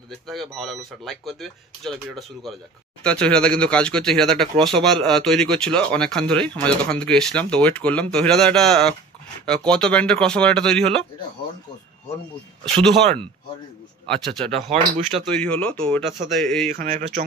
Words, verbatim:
দেখতে থাকবে, ভালো লাগলো সেটা লাইক করে দেবে। চলো ভিডিওটা শুরু করা যাক। আচ্ছা হিরাদা কিন্তু কাজ করছে, হিরাদা একটা ক্রস ওভার তৈরি করছিল অনেকক্ষণ ধরেই, আমরা যতক্ষণ থেকে এসেছিলাম তো ওয়েট করলাম। তো হিরাদা এটা কত ব্যান্ডের ক্রস ওভার এটা তৈরি হলো? শুধু হর্ন? আচ্ছা আচ্ছা, এটা হর্ন বুস্টার তৈরি হলো। তো এটার সাথে এই এখানে একটা